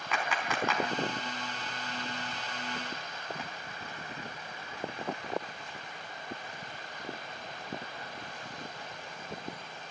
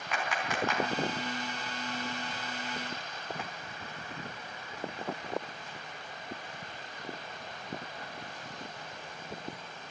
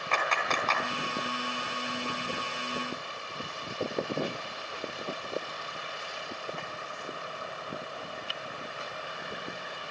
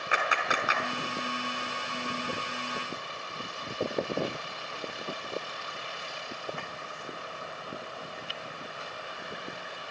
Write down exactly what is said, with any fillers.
(no speech)